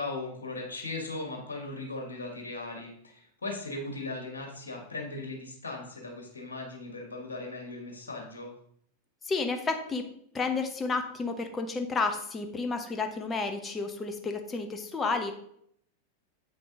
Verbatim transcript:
Ha un colore acceso, ma poi non ricordo i dati reali. Può essere utile allenarsi a prendere le distanze da queste immagini per valutare meglio il messaggio? Sì, in effetti prendersi un attimo per concentrarsi prima sui dati numerici o sulle spiegazioni testuali